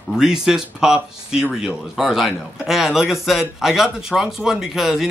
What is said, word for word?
Reese's Puff cereal, as far as I know. And like I said, I got the Trunks one because, you know,